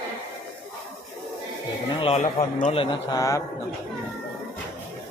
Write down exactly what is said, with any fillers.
เดี๋ยวนั่งรอละครตรงโน้นเลยนะครับ